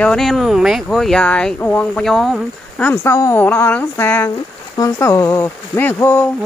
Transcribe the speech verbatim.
Cho nên mấy khối dài uống vào nhóm năm sau nó nắng sáng hôm sau mấy khối